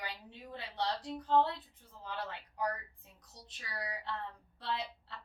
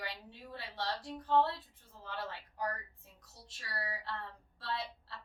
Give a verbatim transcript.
I knew what I loved in college, which was a lot of like arts and culture, um, but at